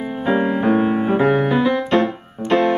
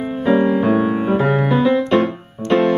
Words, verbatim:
(no speech)